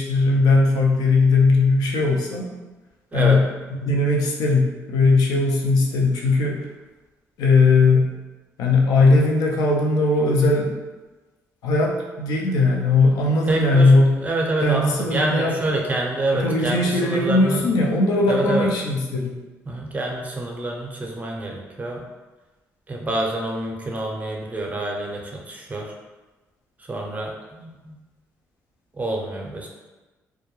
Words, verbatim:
değiştiririm, ben farklı yere giderim gibi bir şey olsa Evet. denemek isterim. Böyle bir şey olsun isterim. Çünkü e, yani aile evinde kaldığında o özel hayat değil de yani o anladın Tek yani o başına. Evet evet anladım. hayatı Yani ya, şöyle kendi evet yapabileceğin kendi şeyleri sınırlarını yapamıyorsun ya onlara evet odaklanmak evet için isterim. Aha, kendi sınırlarını çizmen gerekiyor. E, bazen o mümkün olmayabiliyor. Aileyle çatışıyor. Sonra olmuyor.